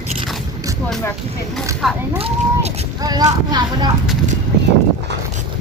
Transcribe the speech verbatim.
ส่วนแบบที่เป็นพวกผัดน้อยๆเออละหนาก็ได้